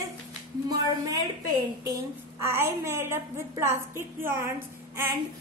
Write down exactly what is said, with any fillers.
mermaid painting I made up with plastic yarns and